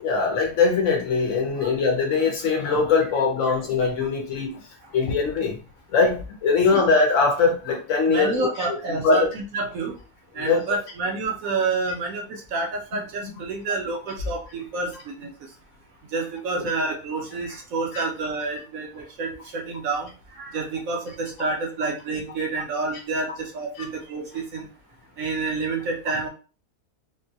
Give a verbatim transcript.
Yeah, like definitely in India, they, they save local problems in a uniquely Indian way, right? You know that after like ten years, Many of uh, fifteen years, uh, sorry to people, interrupt you, and yes, but many of the many of the startups are just killing the local shopkeepers' businesses, just because uh, grocery stores are uh, like, like shut, shutting down, just because of the startups like Blinkit and all. They are just offering the groceries in in a limited time.